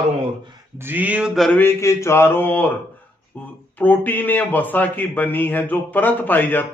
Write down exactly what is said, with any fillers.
ओर, जीव द्रव्य के चारों ओर प्रोटीन या वसा की बनी है जो परत पाई जाती